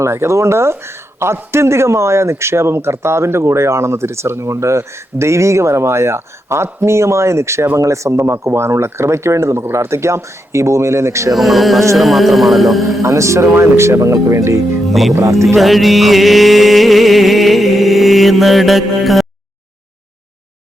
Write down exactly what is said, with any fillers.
അതുകൊണ്ട് ആത്യന്തികമായ നിക്ഷേപം കർത്താവിൻ്റെ കൂടെയാണെന്ന് തിരിച്ചറിഞ്ഞുകൊണ്ട് ദൈവികപരമായ ആത്മീയമായ നിക്ഷേപങ്ങളെ സ്വന്തമാക്കുവാനുള്ള കൃപയ്ക്ക് വേണ്ടി നമുക്ക് പ്രാർത്ഥിക്കാം. ഈ ഭൂമിയിലെ നിക്ഷേപങ്ങൾ അനശ്വരം മാത്രമാണല്ലോ, അനശ്വരമായ നിക്ഷേപങ്ങൾക്ക് വേണ്ടി നമുക്ക് പ്രാർത്ഥിക്കാം.